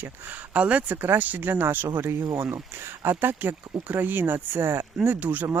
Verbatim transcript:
Але це краще для нашого регіону. А так як Україна – це не дуже